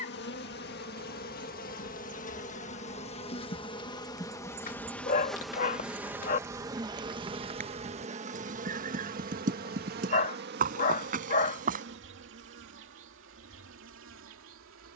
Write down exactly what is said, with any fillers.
(no speech)